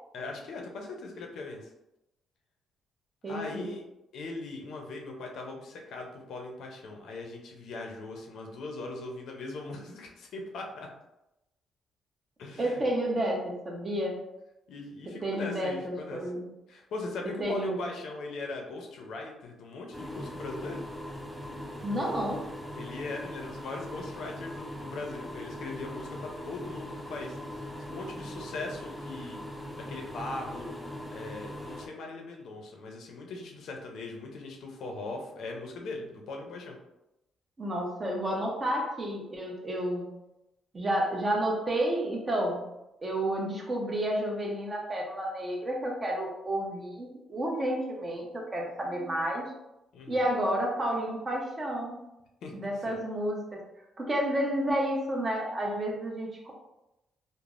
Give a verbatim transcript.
É, acho que é, tenho quase certeza que ele é piauiense. Esse. Aí, ele, uma vez, meu pai tava obcecado por Paulinho Paixão. Aí a gente viajou, assim, umas duas horas ouvindo a mesma música sem parar. Eu tenho dessas, sabia? E, e Eu ficou tenho nessa aí, dessas, ficou nessa. tipo, Pô, você sabia eu que o Paulinho tenho. Paixão, ele era ghostwriter de um monte de músico brasileiro? Não, Ele é, ele é um dos maiores ghostwriters do, do Brasil. Ele escrevia música pra todo mundo do país. Um monte de sucesso que, daquele Pablo, é, não sei Marília Mendonça, mas assim, muita gente do sertanejo, muita gente do forró, é música dele, do Paulinho Paixão. nossa, eu vou anotar aqui. Eu, eu já, já anotei, então, eu descobri a Juvelina Pérola Negra, que eu quero ouvir urgentemente, eu quero saber mais. E Uhum. agora Paulinho Paixão, dessas Sim. músicas. Porque às vezes é isso, né? Às vezes a gente